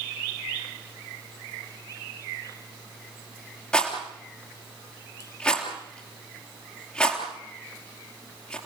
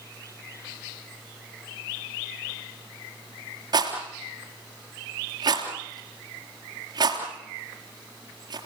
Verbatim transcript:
(no speech)